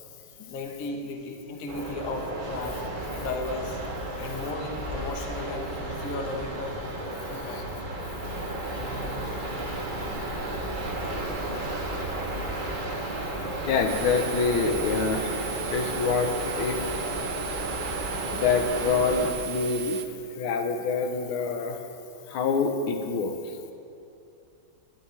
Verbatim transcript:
The integrity, integrity of brand, diverse, and moving emotional and physiological impact. Yeah, exactly. Yeah, it's what if that draws me rather than the how it works.